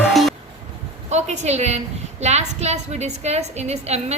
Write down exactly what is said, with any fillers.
Okay children, last class we discussed in this M